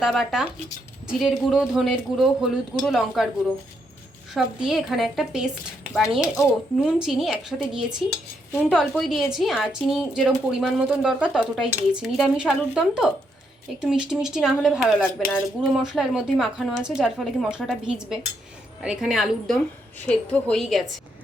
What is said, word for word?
আদা বাটা, জিরের গুঁড়ো, ধনের গুঁড়ো, হলুদ গুঁড়ো, লঙ্কার গুঁড়ো সব দিয়ে এখানে একটা পেস্ট বানিয়ে, ও নুন চিনি একসাথে দিয়েছি, নুনটা অল্পই দিয়েছি আর চিনি যেরকম পরিমাণ মতন দরকার ততটাই দিয়েছি। নিরামিষ আলুর দম তো একটু মিষ্টি মিষ্টি না হলে ভালো লাগবে না, আর গুঁড়ো মশলা এর মধ্যে মাখানো আছে যার ফলে কি মশলাটা ভিজবে। আর এখানে আলুর দম সেদ্ধ হয়েই গেছে।